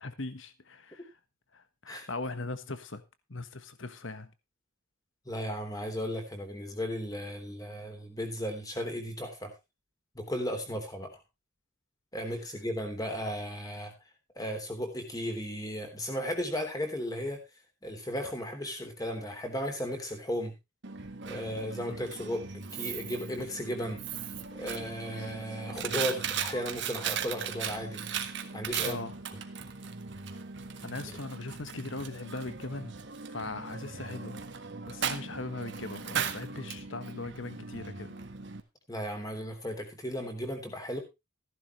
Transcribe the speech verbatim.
مفيش. لا واحنا ناس تفصل، ناس تفصل تفصل يعني. لا يا عم، عايز اقول لك انا بالنسبه لي ال- ال- البيتزا الشرقي دي تحفه بكل اصنافها بقى. آه، ميكس جبن بقى، آه، سجق كيري. بس ما بحبش بقى الحاجات اللي هي الفراخ، وما بحبش الكلام ده. احب أعمل مثلا ميكس اللحوم، آه، زي ما قلت لك سجق كي جب... ميكس جبن، آه، خضار. احيانا ممكن اكلها خضار عادي، ما عنديش اي اه مشكله. انا يا اسطى انا بشوف ناس كتير قوي بتحبها بالجبن، فحاسسها حلوه، بس انا مش حاببها بالجبن برضه، ما بحبش طعم اللي هو الجبن كتيره كده. لا يا عم، عايز اقول لك فايتك كتير لما الجبن تبقى حلو.